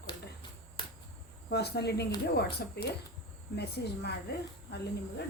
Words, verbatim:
personally ನಿಮಗೆ ವಾಟ್ಸಪ್ಪಿಗೆ message ಮಾಡಿರಿ, ಅಲ್ಲಿ ನಿಮಗೆ